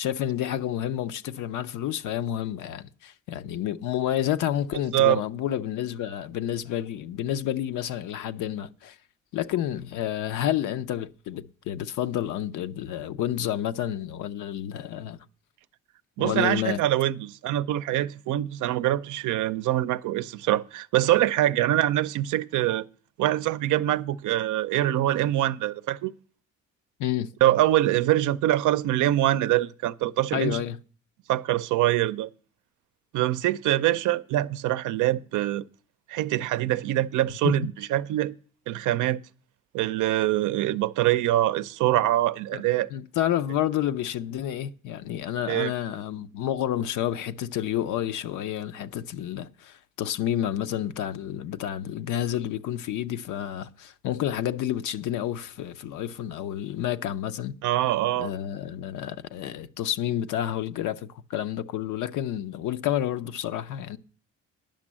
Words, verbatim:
شايف ان دي حاجة مهمة ومش هتفرق معاه الفلوس، فهي مهمة يعني. يعني م- مميزاتها ممكن تبقى بالظبط. مقبولة بالنسبة بالنسبة لي بالنسبة لي مثلا إلى حد ما. لكن آه، هل انت بت بت بتفضل الويندوز عامة ولا ال بص انا ولا عايش حياتي على الماك؟ ويندوز، انا طول حياتي في ويندوز، انا ما جربتش آه، نظام الماك او اس بصراحه. بس اقول لك حاجه، يعني انا عن نفسي مسكت آه، واحد صاحبي جاب ماك بوك آه، اير اللي هو الام واحد ده، ده فاكره؟ امم. ده اول فيرجن طلع خالص من الام واحد ده، اللي كان تلتاشر ايوه انش ايوه. سكر الصغير ده. فمسكته يا باشا، لا بصراحه اللاب آه، حته حديده في ايدك، لاب سوليد بشكل. الخامات، ال- آه، البطاريه، السرعه، الاداء. تعرف برضو اللي بيشدني ايه؟ يعني انا آه، انا مغرم شويه بحته اليو اي، شويه حته التصميم عامه بتاع ال- بتاع الجهاز اللي بيكون في ايدي. فممكن الحاجات دي اللي بتشدني قوي في, في الايفون او الماك عامه. اه اه آه، التصميم بتاعها والجرافيك والكلام ده كله، لكن والكاميرا برضه بصراحه يعني.